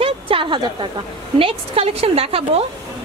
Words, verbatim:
চার হাজার টাকা। নেক্সট কালেকশন দেখাবো